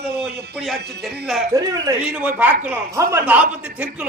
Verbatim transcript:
எப்படி ஆச்சு தெரியல தெரியவில்லை. போய் பார்க்கணும். ஆபத்தை தீர்க்கணும்.